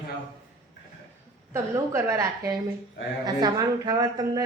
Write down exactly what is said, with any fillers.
તમને કરવા રાખ્યા અમે આ સામાન ઉઠાવવા તમને